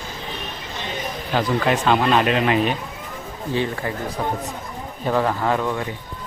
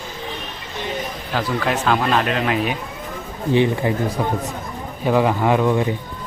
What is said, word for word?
अजून काही सामान आलेलं नाही आहे, येईल काही दिवसातच. हे बघा हार वगैरे